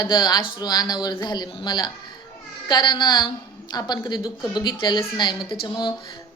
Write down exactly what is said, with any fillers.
अश्रू अनावर झाले मग मला, कारण आपण कधी दुःख बघितलेलंच नाही. मग त्याच्यामुळं